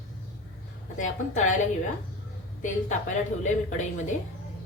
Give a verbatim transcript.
आता आपण तळायला घेऊया. तेल तापायला ठेवलंय मी कढईमध्ये.